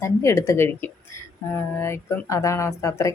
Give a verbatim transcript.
തന്നെ എടുത്ത് കഴിക്കും. ഇപ്പം അതാണ് അവസ്ഥ. അത്ര